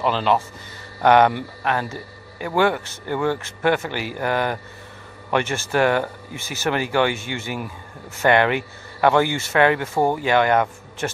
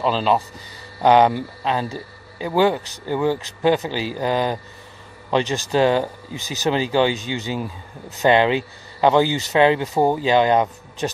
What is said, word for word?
on and off, um, and it works. It works perfectly. Uh, I just uh, you see so many guys using Fairy. Have I used Fairy before? Yeah, I have. Just